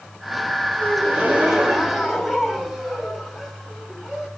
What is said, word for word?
(no speech)